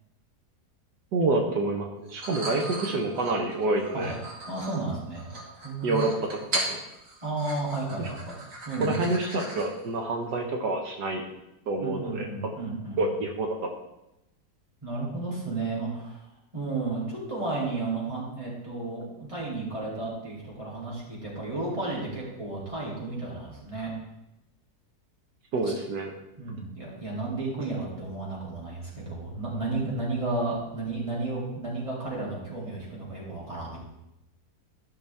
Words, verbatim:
そうだと思います。しかも外国人もかなり多いので。はい。あ、そうなんですね。ヨーロッパとか。ああ、はいはいはい。ここら辺の人たちはそんな犯罪とかはしないと思うので、多分、すごい違法だと思う。なるほどっすね。まあ、うん、ちょっと前に、あの、は、えっと、タイに行かれたっていう人から話聞いて、やっぱヨーロッパ人って結構タイ行くみたいなんですね。そうですね。うん。いや、いや、なんで行くんやろって思わなくもないんですけど、な、何、何が、何、何を、何が彼らの興味を引くのかよくわからんと。